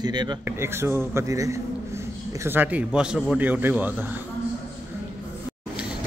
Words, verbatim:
तिरेर एक सौ कति रे एक सौ साठी बस र बोट एउटै भयो त